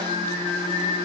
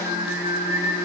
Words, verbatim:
(no speech)